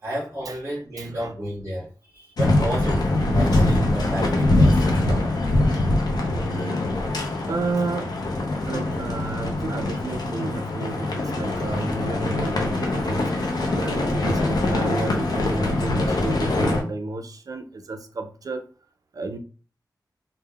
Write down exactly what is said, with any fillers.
I have always dreamed of going there, but was it actually the right process? Uh, like uh, yeah, definitely, definitely. It's like uh, you never know because it's an Italian and nothing but beautiful, and the emotion is a sculpture. And